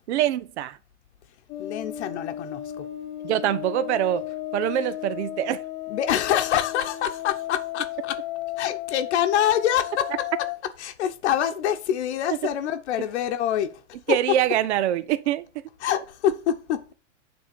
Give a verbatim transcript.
Lenza. Lenza no la conozco. Yo tampoco, pero por lo menos perdiste. ¡Qué canalla! Estabas decidida a hacerme perder hoy. Quería ganar hoy.